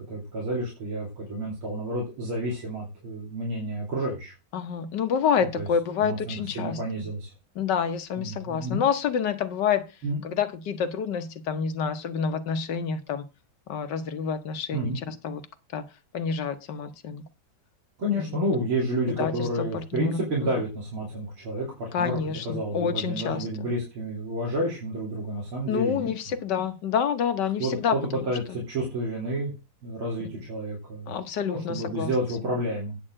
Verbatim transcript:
которые показали, что я в какой-то момент стал, наоборот, зависим от э, мнения окружающих. Ага. Ну, бывает Ну, то такое, есть бывает очень полноценно сильно часто. понизился. Да, я с вами согласна. Но М, особенно это бывает, м, когда какие-то трудности, там, не знаю, особенно в отношениях, там, а, разрывы отношений, м. часто вот как-то понижают самооценку. Конечно, Вот. ну, есть же люди, Предательство которые, в партнера. принципе, Мгм. давят на самооценку человека, партнера, хотя, Конечно, казалось бы, очень вроде должны быть часто. близкими и уважающими друг друга, на самом деле Ну, не нет. всегда. Да, да, да, не Кто-то всегда, кто-то потому что пытается чувство вины развить у человека, ну, абсолютно чтобы сделать его согласна с вами. управляемым.